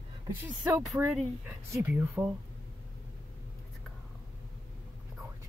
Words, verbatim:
But she's so pretty. Is she beautiful? Let's go. Gorgeous.